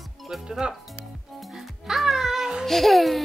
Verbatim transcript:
Lift it up. Hi!